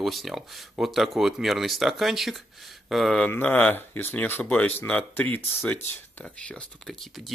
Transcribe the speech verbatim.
его снял. Вот такой вот мерный стаканчик на, если не ошибаюсь, на тридцать, так, сейчас тут какие-то